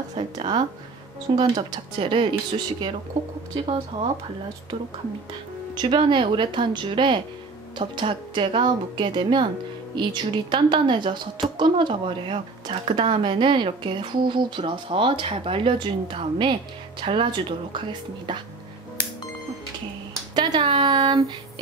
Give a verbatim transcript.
살짝 순간 접착제를 이쑤시개로 콕콕 찍어서 발라주도록 합니다. 주변에 우레탄 줄에 접착제가 묻게 되면 이 줄이 단단해져서 툭 끊어져 버려요. 자, 그 다음에는 이렇게 후후 불어서 잘 말려준 다음에 잘라주도록 하겠습니다. 이렇게 짜잔!